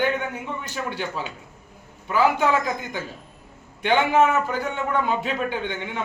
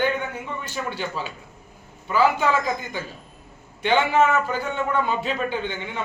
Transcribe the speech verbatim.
అదేవిధంగా ఇంకొక విషయం కూడా చెప్పాలి, ఇక్కడ ప్రాంతాలకు అతీతంగా తెలంగాణ ప్రజలను కూడా మభ్యపెట్టే విధంగా నిన్న